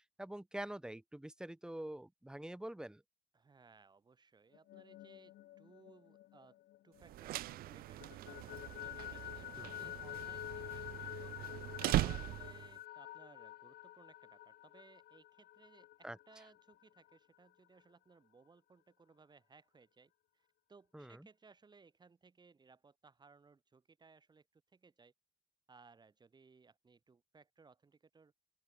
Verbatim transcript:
এবং কেন দেয় একটু বিস্তারিত ভাঙিয়ে বলবেন? হ্যাঁ, অবশ্যই। আপনার এই যে to a two factor authentication এর যে ব্যাপারটা বললেন, এটা কিন্তু হুম, আসলে হুম। অনলাইন সিকিউরিটির জন্য এটা আসলে আপনার গুরুত্বপূর্ণ একটা ব্যাপার। তবে এই ক্ষেত্রে একটা আচ্ছা। ঝুঁকি থাকে, সেটা যদি আসলে আপনার মোবাইল ফোনটা কোনোভাবে হ্যাক হয়ে যায়, তো হুম, সেক্ষেত্রে আসলে এখান থেকে নিরাপত্তা হারানোর ঝুঁকিটাই আসলে একটু থেকে যায়। আর যদি আপনি টু ফ্যাক্টর অথেন্টিকেটর